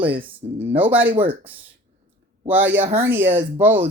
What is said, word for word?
Nobody works. While your hernia is bulged.